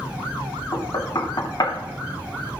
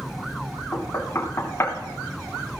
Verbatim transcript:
(no speech)